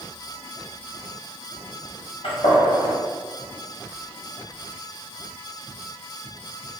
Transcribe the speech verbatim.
(no speech)